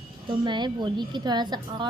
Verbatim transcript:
तो मैं बोली कि थोड़ा सा और